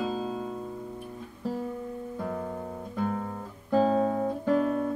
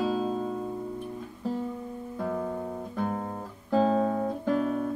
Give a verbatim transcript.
(no speech)